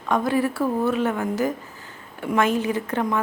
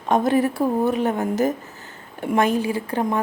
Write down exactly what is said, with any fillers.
அவர் இருக்க ஊரில் வந்து மயில் இருக்கிற மாதிரி